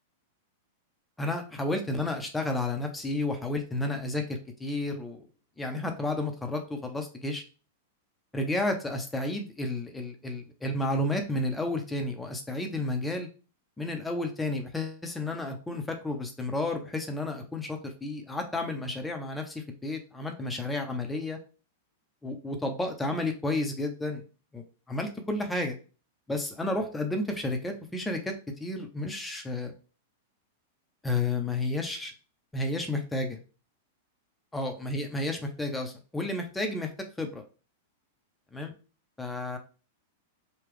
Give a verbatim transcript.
أنا حاولت إن أنا أشتغل على نفسي، وحاولت إن أنا أذاكر كتير، ويعني حتى بعد ما اتخرّجت وخلّصت جيش، رجعت أستعيد ال ال ال المعلومات من الأول تاني، وأستعيد المجال من الأول تاني، بحيث إن أنا أكون فاكره باستمرار، بحيث إن أنا أكون شاطر فيه. قعدت أعمل مشاريع مع نفسي في البيت، عملت مشاريع عملية، و وطبّقت عملي كويس جدًا، وعملت كل حاجة. بس أنا رُحت قدّمت في شركات، وفي شركات كتير مش آآ ما هياش ما هياش محتاجة. آه، ما هي ما هياش محتاجة أصلًا، واللي محتاج، محتاج خبرة. تمام. ف